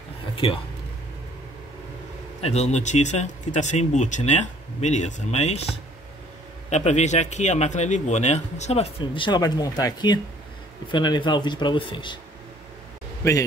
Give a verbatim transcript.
Aqui, ó. Tá dando notícia que tá sem boot, né? Beleza, mas dá pra ver já que a máquina ligou, né? Deixa ela, deixa ela desmontar aqui e finalizar o vídeo pra vocês. Veja,